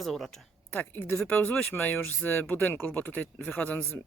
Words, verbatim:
Bardzo urocze. Tak, i gdy wypełzłyśmy już z budynków, bo tutaj wychodząc z